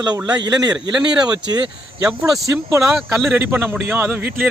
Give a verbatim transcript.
உள்ள இளநீர் இளநீரை வச்சு எவ்வளோ சிம்பிளாக கல் ரெடி பண்ண முடியும், அதுவும் வீட்லேயே